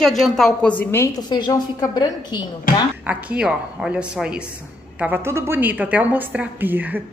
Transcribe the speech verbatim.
De adiantar o cozimento, o feijão fica branquinho, tá? Aqui, ó, olha só isso. Tava tudo bonito até eu mostrar a pia.